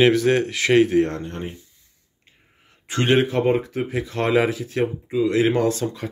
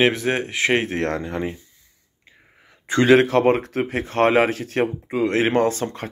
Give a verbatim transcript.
Nebze şeydi yani hani tüyleri kabarıktı, pek hala hareketi yapıptı. Elime alsam kaç